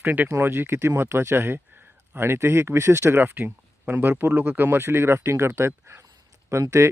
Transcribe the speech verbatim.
Grafting technology किती महत्त्वाची आहे आणि तेही एक विशिष्ट ग्राफ्टिंग. पण भरपूर लोक कमर्शियली ग्राफ्टिंग करत आहेत, पण ते